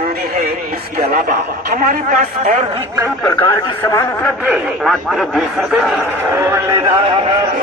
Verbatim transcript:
है। इसके अलावा हमारे पास और भी कई प्रकार की सामान उपलब्ध है, मात्र बीस रुपए में।